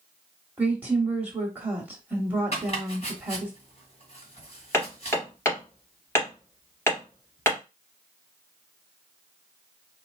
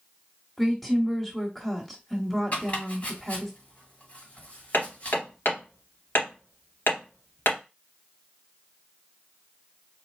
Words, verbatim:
Great timbers were cut and brought down to pedestals.